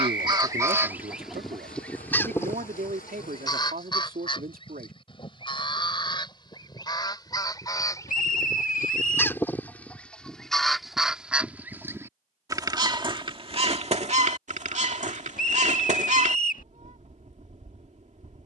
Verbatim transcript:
Yeah, take another time to do it particularly. Ignore the daily papers as a positive source of inspiration.